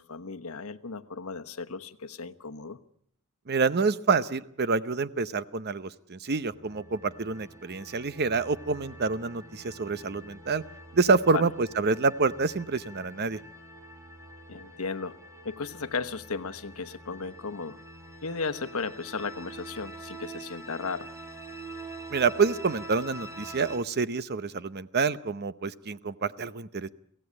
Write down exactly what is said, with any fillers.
familia, ¿hay alguna forma de hacerlo sin que sea incómodo? Mira, no es fácil, pero ayuda a empezar con algo sencillo, como compartir una experiencia ligera o comentar una noticia sobre salud mental. De esa forma, Vale, pues abres la puerta sin presionar a nadie. entiendo. Me cuesta sacar esos temas sin que se ponga incómodo. ¿Qué ideas hay para empezar la conversación sin que se sienta raro? Mira, puedes comentar una noticia o serie sobre salud mental, como pues quien comparte algo interesante